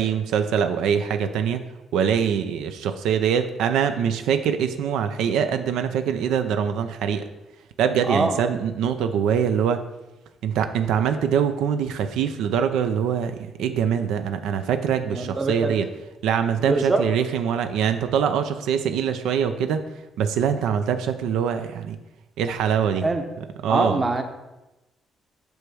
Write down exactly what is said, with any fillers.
اي مسلسل او اي حاجه تانية والاقي الشخصيه ديت انا مش فاكر اسمه على الحقيقه قد ما انا فاكر ايه ده ده رمضان حريقه. لا بجد يعني اه ساب نقطه جوايا اللي هو انت انت عملت جو كوميدي خفيف لدرجه اللي هو ايه الجمال ده، انا انا فاكرك ده بالشخصيه بتكلم. ديت. لا عملتها بشكل بالظبط. رخم ولا يعني انت طالع اه شخصيه ثقيله شويه وكده، بس لا انت عملتها بشكل اللي هو يعني ايه الحلاوه دي. حلو. اه اه مع